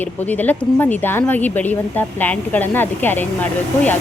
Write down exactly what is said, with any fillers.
ಇರ್ಬೋದು. ಇದೆಲ್ಲ ತುಂಬ ನಿಧಾನವಾಗಿ ಬೆಳೆಯುವಂಥ ಪ್ಲ್ಯಾಂಟ್ಗಳನ್ನು ಅದಕ್ಕೆ ಅರೇಂಜ್ ಮಾಡಬೇಕು.